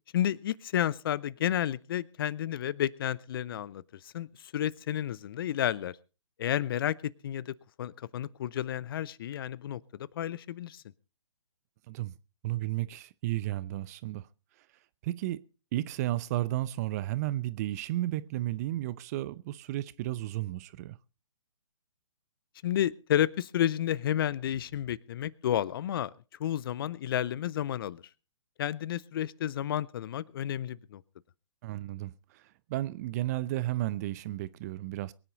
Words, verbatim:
Şimdi ilk seanslarda genellikle kendini ve beklentilerini anlatırsın. Süreç senin hızında ilerler. Eğer merak ettiğin ya da kufa kafanı kurcalayan her şeyi, yani, bu noktada paylaşabilirsin. Anladım. Bunu bilmek iyi geldi aslında. Peki ilk seanslardan sonra hemen bir değişim mi beklemeliyim yoksa bu süreç biraz uzun mu sürüyor? Şimdi terapi sürecinde hemen değişim beklemek doğal ama çoğu zaman ilerleme zaman alır. Kendine süreçte zaman tanımak önemli bir noktada. Anladım. Ben genelde hemen değişim bekliyorum. Biraz